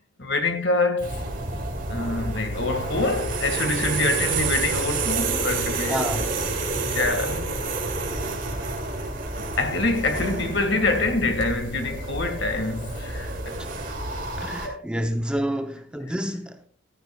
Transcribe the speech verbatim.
Wedding cards, uh, like over phone. Uh, Should should we attend the wedding over phone, or should we? Yeah. Yeah. Actually, actually, people did attend it. I mean, during COVID times. Yes. So this